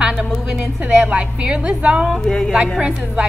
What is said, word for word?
kind of moving into that like fearless zone. Yeah, yeah, like yeah. Prince is like